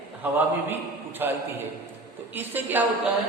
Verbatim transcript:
हवा में भी उछालती है। तो इससे क्या होता है,